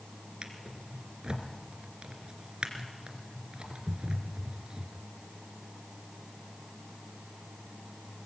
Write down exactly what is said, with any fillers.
(no speech)